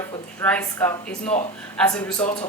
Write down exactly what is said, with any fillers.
for dry scalp is not as a result of